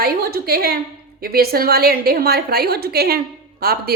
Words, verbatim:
Fry हो चुके हैं। ये बेसन वाले अंडे हमारे फ्राई हो चुके हैं। आप